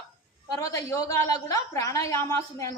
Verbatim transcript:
తర్వాత యోగాలో కూడా ప్రాణాయామాస్ ఉన్నాయి.